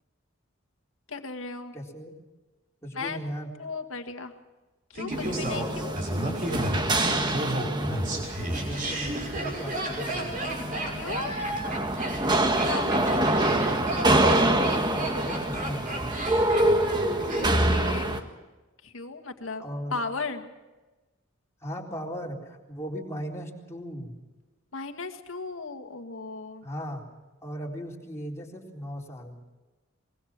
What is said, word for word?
क्या कर रहे हो? कैसे? कुछ भी मैं नहीं यार। तो बढ़िया। क्यों Thinking to कुछ भी नहीं क्यों? yourself, as a lucky event, your home on stage. तेरा तो अच्छी पसंद क्यों मतलब है। और पावर? हाँ, पावर। वो भी माइनस टू। Minus two? ओहो। हाँ, और अभी उसकी एज है सिर्फ नौ साल।